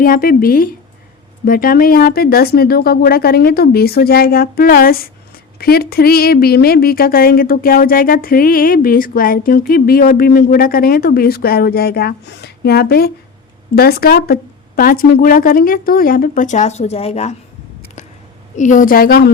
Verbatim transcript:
यहाँ पे b बटा में यहाँ पे दस में दो का गुणा करेंगे तो बीस हो जाएगा, प्लस फिर थ्री ए बी में b का करेंगे तो क्या हो जाएगा थ्री ए बी स्क्वायर, क्योंकि b और b में गुणा करेंगे तो b स्क्वायर हो जाएगा। यहाँ पे दस का पाँच में गुणा करेंगे तो यहाँ पे पचास हो जाएगा। ये हो जाएगा हम